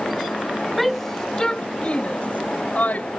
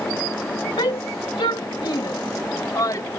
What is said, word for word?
Mister Peanut, I